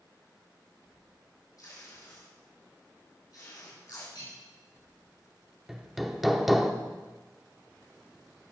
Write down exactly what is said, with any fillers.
(no speech)